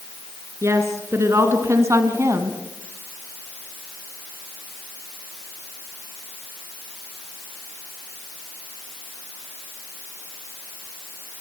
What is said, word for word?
Yes, but it all depends on him.